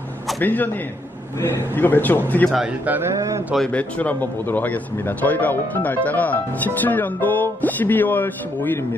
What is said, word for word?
매니저님, 네. 이거 매출 어떻게? 자, 일단은 저희 매출 한번 보도록 하겠습니다. 저희가 오픈 날짜가 십칠 년도 십이월 십오일입니다.